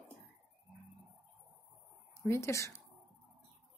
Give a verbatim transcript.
Видишь?